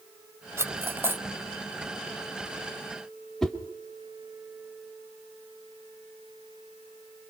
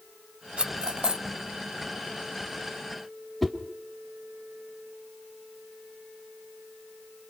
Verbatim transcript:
(no speech)